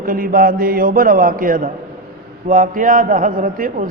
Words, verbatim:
کلی باندې یو بل واقعه ده واقعه د حضرت